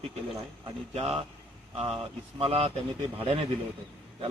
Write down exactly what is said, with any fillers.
केलेला आहे आणि ज्या इस्माला त्यांनी ते भाड्याने दिलं होतं